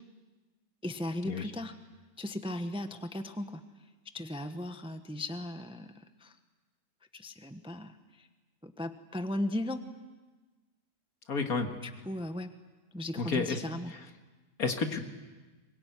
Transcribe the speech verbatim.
Et c'est arrivé Et plus oui. tard. Tu vois, c'est pas arrivé à trois quatre ans, quoi. Je devais avoir, heu, déjà, heu, je sais même pas, pas pas loin de dix ans. Ah oui, quand même. Du coup, heu, ouais, donc j'ai OK. grandi Est-ce différemment. est-ce que tu